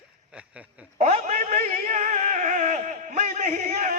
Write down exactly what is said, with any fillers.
ओ मैं नहीं है, मैं नहीं है।